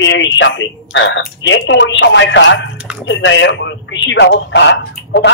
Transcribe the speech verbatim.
এই হিসাবে যেহেতু ওই সময়কার কৃষি ব্যবস্থা